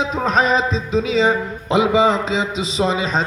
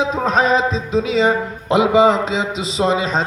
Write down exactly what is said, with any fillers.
হায়াতিদ দুনিয়া ওয়াল বাকিয়াতুস সালিহাত